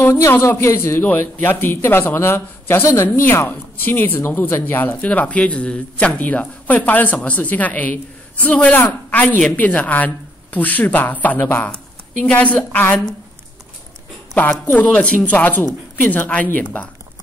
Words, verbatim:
尿之后 pH 值如果比较低，代表什么呢？假设你的尿氢离子浓度增加了，就代表 pH 值降低了，会发生什么事？先看 A， 是会让铵盐变成氨？不是吧，反了吧？应该是氨把过多的氢抓住，变成铵盐吧？